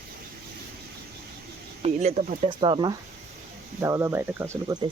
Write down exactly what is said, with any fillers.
నీళ్ళైతే పట్టేస్తా ఉన్నా. దవదా బయట కసులు కొట్టేసి